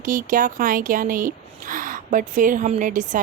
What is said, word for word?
कि क्या खाएं क्या नहीं, बट फिर हमने डिसाइड